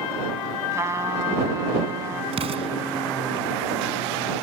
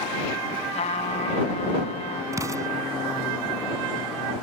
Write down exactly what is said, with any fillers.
(no speech)